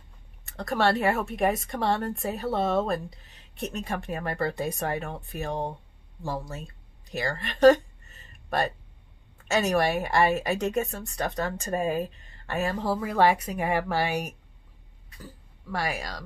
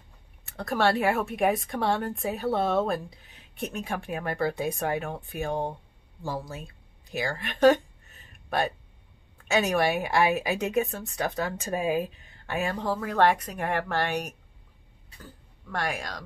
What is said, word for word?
I'll come on here. I hope you guys come on and say hello and keep me company on my birthday so I don't feel lonely here. But anyway, I, I did get some stuff done today. I am home relaxing. I have my, my, um,